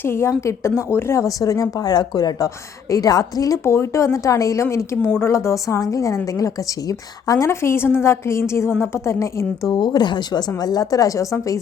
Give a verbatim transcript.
ചെയ്യാൻ കിട്ടുന്ന ഒരവസരവും ഞാൻ പാഴാക്കൂല കേട്ടോ. ഈ രാത്രിയിൽ പോയിട്ട് വന്നിട്ടാണെങ്കിലും എനിക്ക് മൂടുള്ള ദിവസമാണെങ്കിൽ ഞാൻ എന്തെങ്കിലുമൊക്കെ ചെയ്യും. അങ്ങനെ ഫേസ് ഒന്ന് ഇതാ ക്ലീൻ ചെയ്ത് വന്നപ്പോൾ തന്നെ എന്തോ ഒരാശ്വാസം, വല്ലാത്തൊരാശ്വാസം. ഫേസ്